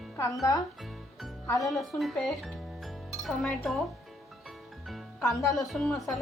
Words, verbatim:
कांदा, आलं लसूण पेस्ट, टोमॅटो, कांदा लसूण मसाला